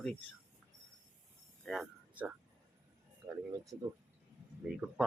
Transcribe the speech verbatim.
Ayan, isa. Galing Mexico. May ikot pa.